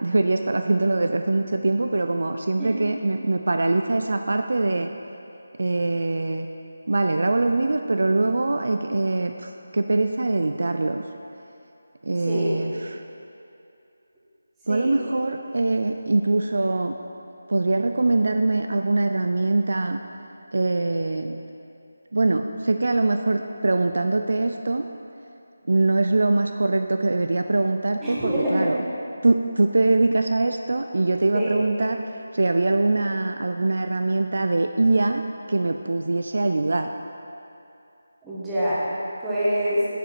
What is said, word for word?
debería estar haciéndolo desde hace mucho tiempo, pero como siempre que me, me paraliza esa parte de, eh, vale, grabo los vídeos, pero luego eh, eh, pf, qué pereza editarlos. Eh, Sí, Tú a lo sí, mejor eh, incluso podrías recomendarme alguna herramienta. eh, bueno, sé que a lo mejor preguntándote esto no es lo más correcto que debería preguntarte, porque claro, tú, tú te dedicas a esto y yo te iba a sí. preguntar si había alguna, alguna herramienta de I A que me pudiese ayudar. Ya, pues